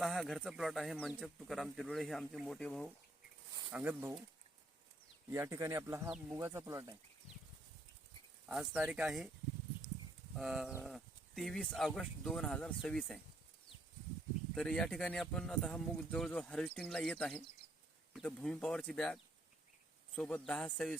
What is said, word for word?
आता हा घरचा प्लॉट आहे. मंचक तुकाराम तिरुळे हे आमचे मोठे भाऊ अंगद भाऊ. या ठिकाणी आपला हा मुगाचा प्लॉट आहे. आज तारीख आहे तेवीस ऑगस्ट दोन हजार सव्वीस आहे. तर या ठिकाणी आपण आता हा मूग जवळजवळ हार्वेस्टिंगला येत आहे. इथं भूमी पॉवरची बॅग सोबत दहा सव्वीस